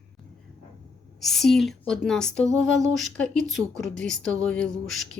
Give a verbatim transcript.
Сіль одна столова ложка і цукру дві столові ложки.